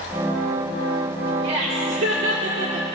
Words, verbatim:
Yes.